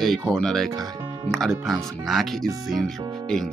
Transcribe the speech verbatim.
eyikhona la ekhaya ngiqale phansi ngakhe izindlu